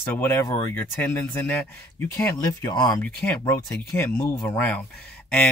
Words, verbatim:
or whatever, or your tendons in that, you can't lift your arm. You can't rotate. You can't move around. And